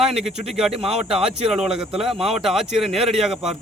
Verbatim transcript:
இன்னைக்கு சுட்டிக்காட்டி மாவட்ட ஆட்சியர் அலுவலகத்தில் மாவட்ட ஆட்சியரை நேரடியாக பார்த்து